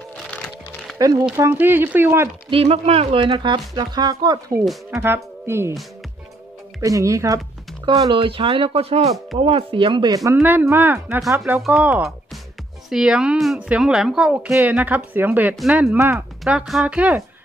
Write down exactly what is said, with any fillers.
เป็นหูฟังที่ยิปปี้ว่าดีมากๆเลยนะครับราคาก็ถูกนะครับนี่เป็นอย่างนี้ครับก็เลยใช้แล้วก็ชอบเพราะว่าเสียงเบสมันแน่นมากนะครับแล้วก็เสียงเสียงแหลมก็โอเคนะครับเสียงเบสแน่นมากราคาแค่